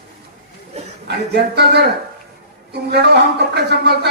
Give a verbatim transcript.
आणि जनता जर तुम लड़ो हम कपड़े संभालता